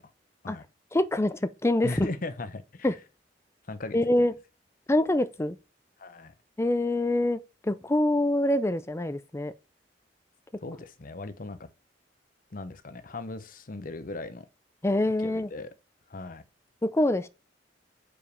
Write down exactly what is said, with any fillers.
あ、はい。結構直近ですね。はい。さんかげつ行ってないえー、です。さんかげつ。はい。えー、旅行レベルじゃないですね。結構。そうですね。割となんか、なんですかね。半分住んでるぐらいのえ勢いー、で、はい。向こうでし